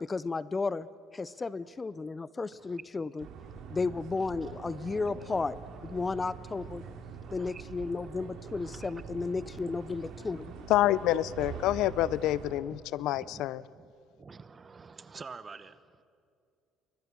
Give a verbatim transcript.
because my daughter has seven children, and her first three children, they were born a year apart. One October, the next year November twenty-seventh, and the next year November twentieth. Sorry, Minister. Go ahead, Brother David, and mute your mic, sir. Sorry about that.